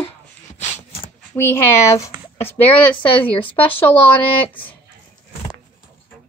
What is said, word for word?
we have a bear that says "You're Special" on it.